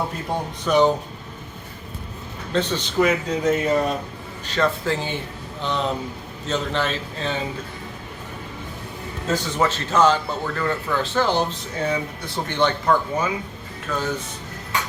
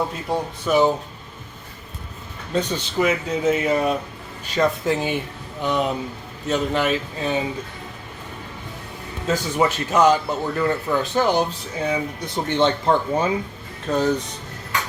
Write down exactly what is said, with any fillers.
people. So Missus Squid did a uh, chef thingy um, the other night, and this is what she taught, but we're doing it for ourselves, and this will be like part one, because